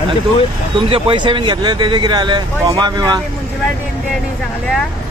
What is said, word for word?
तुमचे पैसे बीन घेतले त्याचे कितें जालें फॉर्मा बिमा म्युन्सिपालिटीन तेणी सांगल्या